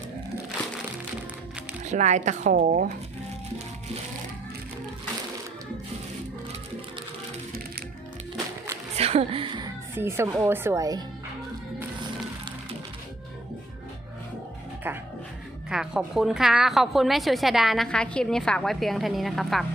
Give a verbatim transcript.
ลายตะขอสีส้มโอสวยค่ะค่ะขอบคุณค่ะขอบคุณแม่ชูชดานะคะคลิปนี้ฝากไว้เพียงเท่านี้นะคะฝาก